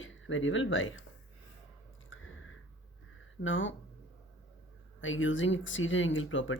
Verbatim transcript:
variable y. Now by using exterior angle property